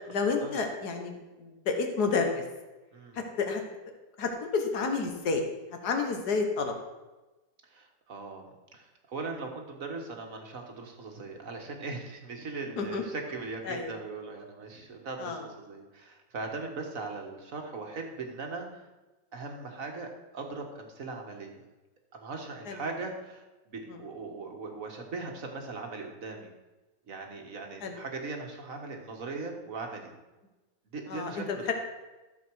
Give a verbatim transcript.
لو أنت يعني بقيت مُدرِّس إمم. هت هت هتكون بتتعامل إزاي؟ هتعامل إزاي الطلبة؟ آه. أولًا لو كنت مُدرِّس أنا مانيش هاعطي دروس خصوصية، علشان إيه، نشيل ال الشَك باليقين زي أيوه. ما بيقولوا، يعني مش بتاع دروس آه. خصوصية. فاعتمد بس على الشرح وأحب إن أنا أهم حاجة أضرب أمثلة عملية. أنا هاشرح حلو أوي. الحاجة بال و إمم. و و وأشبِّهها بس بمثل عملي قُدّامي. يعني يعني حلو. الحاجة ديًا هاشرحها عملي نظريًا وعملي. د ده آه. أنا أنت شايف بتح